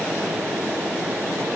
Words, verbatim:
(no speech)